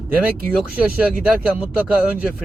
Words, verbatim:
Demek ki yokuş aşağı giderken mutlaka önce